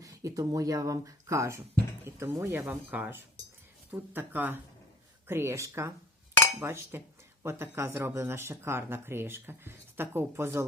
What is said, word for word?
І тому я вам кажу. І тому я вам кажу. Тут така кришка, бачите, отака зроблена шикарна кришка. З такого позолоти.